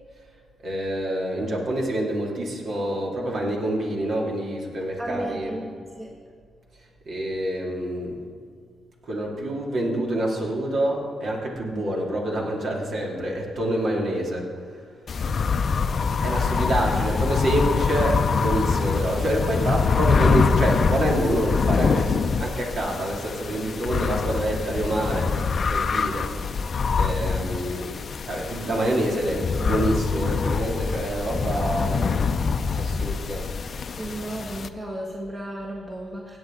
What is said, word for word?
Eh, in Giappone si vende moltissimo, proprio vai nei combini, no? Quindi i supermercati. Sì. E, quello più venduto in assoluto e anche più buono, proprio da mangiare sempre, è tonno e maionese. È una stupidaggine, è proprio semplice, buonissimo però. Cioè, poi tra l'altro proprio che cioè, volendo uno lo può fare anche a casa, nel senso che il tonno, la scatoletta di omare, per dire. Eh, la maionese è buonissima, cioè è una roba assurda. No, cavolo, sembra una bomba.